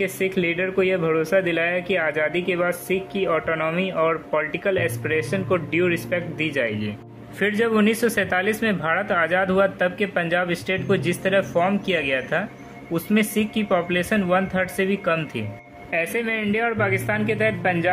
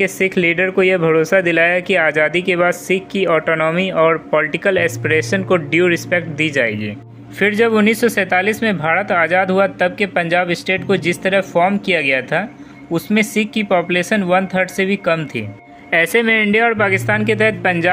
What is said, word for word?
Sikh leader को यह भरोसा दिलाया कि आज़ादी के बाद सिख की ऑटोनॉमी और पॉलिटिकल एस्पिरेशन को ड्यू रिस्पेक्ट दी जाएगी। फिर जब उन्नीस सौ सैंतालीस में भारत आज़ाद हुआ तब के पंजाब स्टेट को जिस तरह फॉर्म किया गया था उसमें सिख की पॉपुलेशन वन थर्ड से भी कम थी। ऐसे में इंडिया और पाकिस्तान के तहत पंजाब